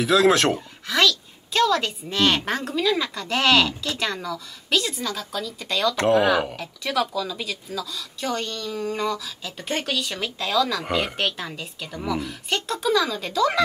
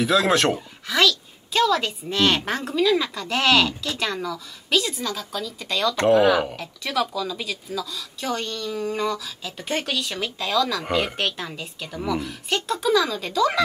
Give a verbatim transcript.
いただきましょう。はい。今日はですね、うん、番組の中で、うん、けいちゃんの美術の学校に行ってたよとか、えっと、中学校の美術の教員の、えっと、教育実習も行ったよなんて言っていたんですけども、はい、うん、せっかくなのでどんな